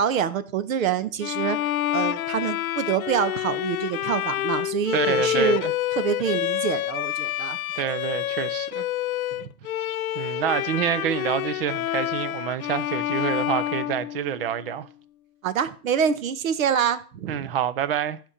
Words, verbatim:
导演和投资人其实呃他们不得不要考虑这个票房嘛，所以也是特别可以理解的，我觉得。对对，确实。嗯，那今天跟你聊这些很开心，我们下次有机会的话可以再接着聊一聊。好的，没问题，谢谢啦。嗯，好，拜拜。